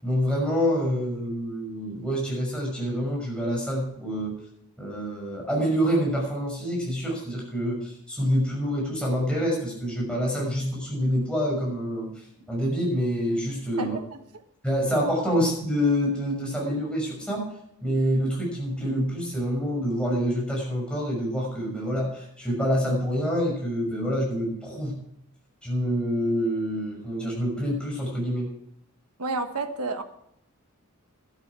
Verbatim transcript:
Donc vraiment, euh, ouais, je dirais ça, je dirais vraiment que je vais à la salle pour euh, euh, améliorer mes performances physiques, c'est sûr. C'est-à-dire que soulever plus lourd et tout, ça m'intéresse parce que je vais pas à la salle juste pour soulever des poids euh, comme un, un débile, mais juste, euh, voilà. Euh, C'est important aussi de, de- de s'améliorer sur ça, mais le truc qui me plaît le plus, c'est vraiment de voir les résultats sur mon corps et de voir que ben voilà, je vais pas à la salle pour rien et que ben voilà, je me trouve, je me, comment dire, je me plais plus entre guillemets. Ouais, en fait, euh,